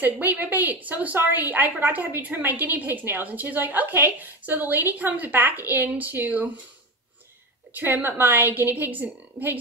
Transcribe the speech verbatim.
said, wait, wait, wait, so sorry, I forgot to have you trim my guinea pig's nails. And she's like, okay. So the lady comes back in to trim my guinea pig's, pig's